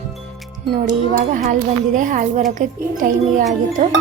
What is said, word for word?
ನೋಡಿ ಇವಾಗ ಹಾಲು ಬಂದಿದೆ. ಹಾಲು ಬರೋಕ್ಕೆ ಟೈಮ್ ಆಗಿತ್ತು.